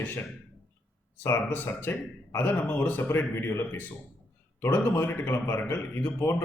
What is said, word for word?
சார்ந்த சர்ச்சை, அதை நம்ம ஒரு செப்பரேட் வீடியோவில் பேசுவோம். தொடர்ந்து முதலீட்டு களம் பாருங்கள். இது போன்ற